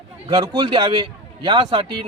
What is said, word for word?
घरकुल द्यावे यासाठी